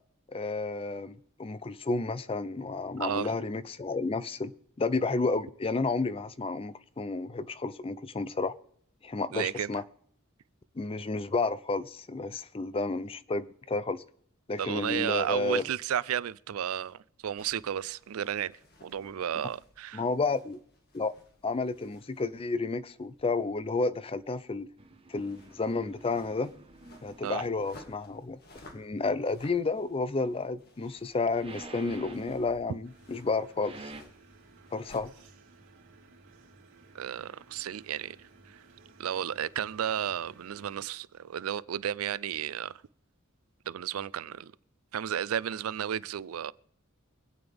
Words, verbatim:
آه، ام كلثوم مثلا ومعمول اه. لها ريميكس على نفس ال- ده بيبقى حلو قوي. يعني انا عمري ما هسمع ام كلثوم وما بحبش خالص ام كلثوم بصراحه، يعني ما ليه اقدرش كده؟ اسمع. مش مش بعرف خالص، بحس في ال- ده مش طيب بتاعي خالص. ده لكن ال الأغنية أول تلت ساعة فيها بتبقى بتبقى موسيقى بس من غير أغاني، الموضوع بيبقى. ما هو بقى لو عملت الموسيقى دي ريميكس وبتاع، واللي هو دخلتها في ال... في الزمن بتاعنا ده، هتبقى اه. حلوة واسمعها بجد. من القديم ده وافضل قاعد نص ساعة مستني الأغنية، لا يا عم مش بعرف خالص، حوار صعب. آه، بس يعني لو الكلام ده بالنسبة للناس قدام يعني، آه، ده بالنسبة لهم كان ال- فاهم، زي زي بالنسبة لنا ويجز و-